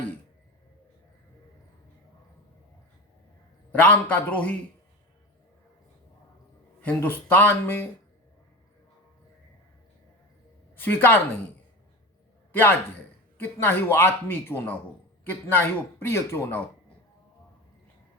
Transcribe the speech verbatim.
राम का द्रोही हिंदुस्तान में स्वीकार नहीं, त्याज्य है, कितना ही वो आत्मीय क्यों ना हो, कितना ही वो प्रिय क्यों ना हो।